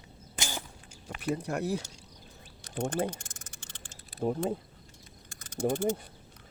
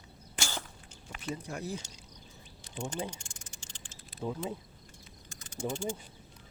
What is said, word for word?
ตะเพียนชาอีโดนไหมโดนไหมโดนไหม